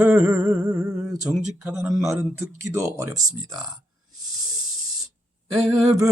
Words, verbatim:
정직하다는 말은 듣기도 어렵습니다. ever